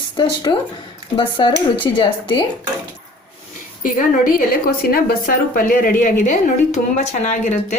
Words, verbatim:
ಅಷ್ಟು ಬಸ್ಸಾರು ರುಚಿ ಜಾಸ್ತಿ. ಈಗ ನೋಡಿ ಎಲೆಕೋಸಿನ ಬಸ್ಸಾರು ಪಲ್ಯ ರೆಡಿಯಾಗಿದೆ ನೋಡಿ, ತುಂಬ ಚೆನ್ನಾಗಿರುತ್ತೆ.